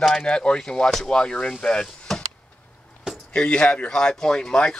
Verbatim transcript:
dinette, or you can watch it while you're in bed. Here you have your Hi-Point mic